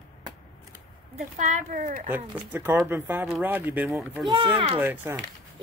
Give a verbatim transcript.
the fiber. Um, That's the carbon fiber rod you've been wanting for yeah. the Simplex, huh?